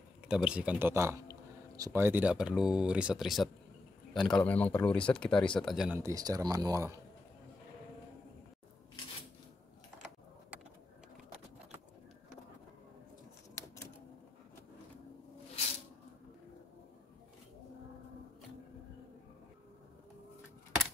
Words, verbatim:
kita bersihkan total supaya tidak perlu riset-riset. Dan kalau memang perlu riset, kita riset aja nanti secara manual.